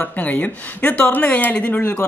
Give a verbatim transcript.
തുറക്കാൻ കഴിയും. ഇത് തുറന്നു കഴിഞ്ഞാൽ ഇതിനുള്ളിൽ